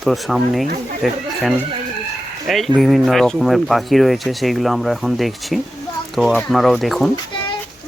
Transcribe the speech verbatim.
তো সামনেই দেখছেন বিভিন্ন রকমের পাখি রয়েছে, সেইগুলো আমরা এখন দেখছি। তো আপনারাও দেখুন।